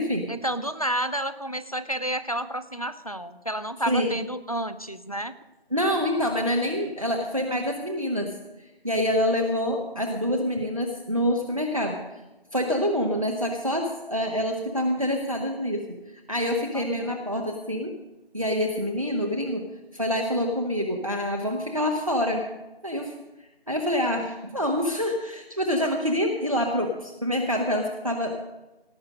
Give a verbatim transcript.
Enfim. Então, do nada, ela começou a querer aquela aproximação, que ela não estava tendo antes, né? Não, então, mas não é nem... Ela foi mais as meninas. E aí ela levou as duas meninas no supermercado. Foi todo mundo, né? Só que só as, uh, elas que estavam interessadas nisso. Aí eu fiquei meio na porta assim, e aí esse menino, o gringo, foi lá e falou comigo, ah, vamos ficar lá fora. Aí eu, aí eu falei, ah, vamos. Tipo assim, eu já não queria ir lá pro supermercado com elas que estavam